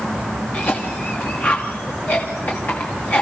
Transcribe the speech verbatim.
(no speech)